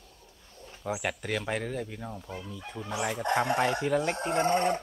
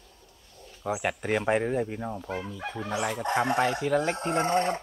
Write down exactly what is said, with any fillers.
ก็จัดเตรียมไปเรื่อยๆพี่น้องพอมีทุนอะไรก็ทำไปทีละเล็กทีละน้อยครับ